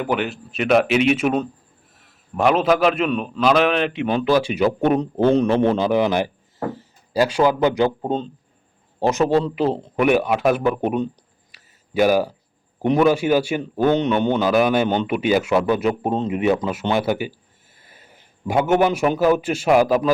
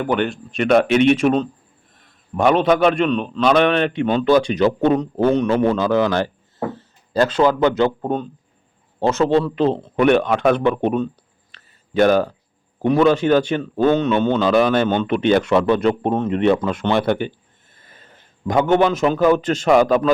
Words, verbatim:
পড়ে সেটা এড়িয়ে চলুন। ভালো থাকার জন্য নারায়ণের একটি মন্ত্র আছে, জপ করুন ওং নমো নারায়ণায়, একশো আটবার জপ করুন। অশুভন্ত হলে আঠাশ বার করুন। যারা কুম্ভ রাশির আছেন ওং নমো নারায়ণায় মন্ত্রটি একশো আটবার জপ করুন যদি আপনার সময় থাকে। ভাগ্যবান সংখ্যা হচ্ছে সাত। আপনার